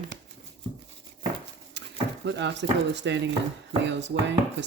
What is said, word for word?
What obstacle is standing in Leo's way?